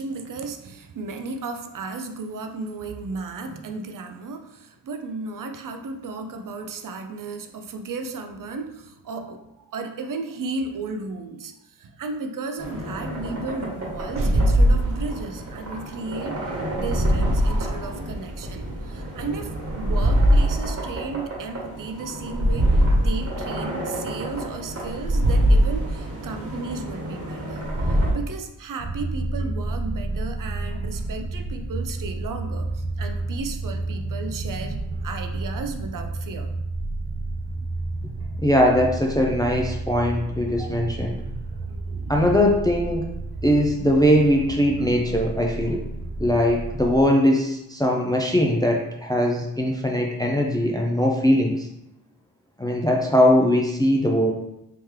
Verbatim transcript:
because many of us grew up knowing math and grammar, but not how to talk about sadness or forgive someone or, or even heal old wounds. And because of that, we build walls instead of bridges and we create distance instead of connection. And if workplaces trained empathy the same way they train sales or skills, then even companies will be better. Because happy people work better and respected people stay longer, and peaceful people share ideas without fear. Yeah, that's such a nice point you just mentioned. Another thing is the way we treat nature, I feel. Like the world is some machine that has infinite energy and no feelings. I mean, that's how we see the world.